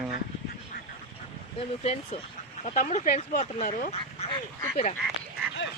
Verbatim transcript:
మీ friends మా తమ్ముడు friends పోతున్నారు చూపిరా